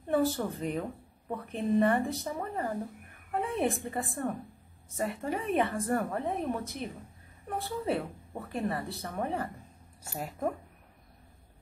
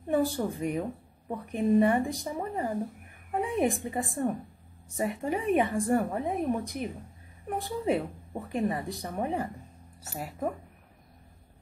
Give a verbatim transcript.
Não choveu porque nada está molhado. Olha aí a explicação, certo? Olha aí a razão, olha aí o motivo. Não choveu porque nada está molhado, certo?